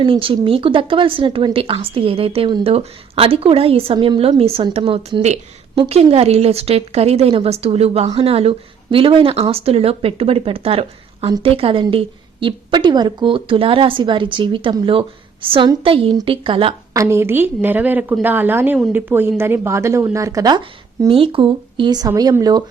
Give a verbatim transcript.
నుంచి మీకు దక్కవలసినటువంటి ఆస్తి ఏదైతే ఉందో అది కూడా ఈ సమయంలో మీ సొంతమవుతుంది. ముఖ్యంగా రియల్ ఎస్టేట్, ఖరీదైన వస్తువులు, వాహనాలు, విలువైన ఆస్తులలో పెట్టుబడి పెడతారు. అంతేకాదండి, ఇప్పటి వరకు తులారాశి వారి జీవితంలో సొంత ఇంటి కళ అనేది నెరవేరకుండా అలానే ఉండిపోయిందని బాధలో ఉన్నారు కదా, మీకు ఈ సమయంలో